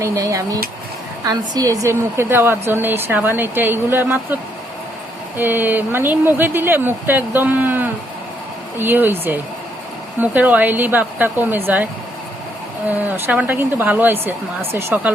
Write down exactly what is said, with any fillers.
নাই আমি আনছি এই যে মুখে দেওয়ার জন্য এই সাবান, এটা এইগুলো মাত্র মানে মুখে দিলে মুখটা একদম ইয়ে হয়ে যায়, মুখের অয়েলি ভাবটা কমে যায়। সাবানটা কিন্তু ভালো আছে, আছে সকাল